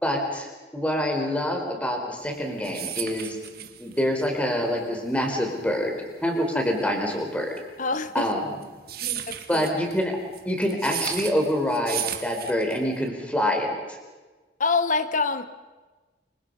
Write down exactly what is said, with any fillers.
But what I love about the second game is there's like a like this massive bird. Kind of looks like a dinosaur bird. Oh. Um, but you can you can actually override that bird and you can fly it. Oh, like um,